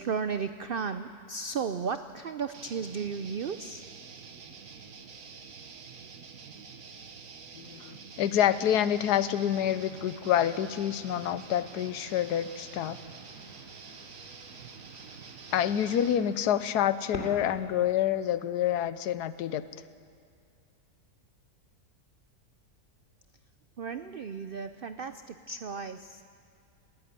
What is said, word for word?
Extraordinary crime. So what kind of tears do you use? Exactly, and it has to be made with good quality cheese, none of that pre-shredded stuff. Uh, usually a mix of sharp cheddar and Gruyere. The Gruyere adds a nutty depth. Rennery is a fantastic choice.